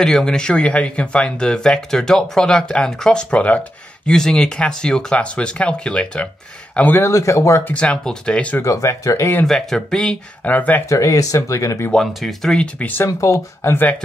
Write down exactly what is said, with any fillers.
video, I'm going to show you how you can find the vector dot product and cross product using a Casio ClassWiz calculator. And we're going to look at a worked example today. So we've got vector A and vector B, and our vector A is simply going to be one, two, three to be simple, and vector